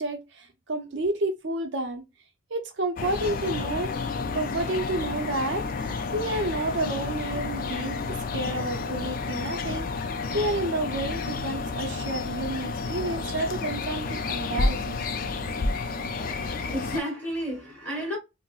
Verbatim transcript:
subject completely fool them. It's comforting to know comforting to know that we are not alone in being scared or absolutely nothing. Fear in a way becomes a shared human experience rather than something embarrassing. Exactly. And you know,